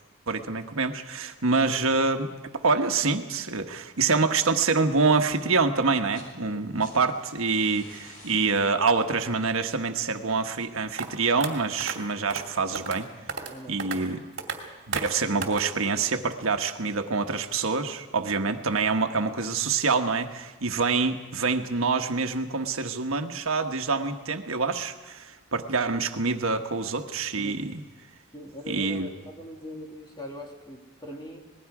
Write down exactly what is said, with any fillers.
por aí também comemos. Mas, eh, epá, olha, sim, se- isso é uma questão de ser um bom anfitrião também, não é? Um- uma parte. E, e, eh, há outras maneiras também de ser bom anfi- anfitrião, mas, mas acho que fazes bem. E deve ser uma boa experiência partilhares comida com outras pessoas. Obviamente, também é uma, é uma coisa social, não é? E vem, vem de nós mesmo como seres humanos já desde há muito tempo, eu acho. Partilharmos comida com os outros e. Sim, exatamente, E. exatamente onde eu queria chegar. Eu acho que, para mim,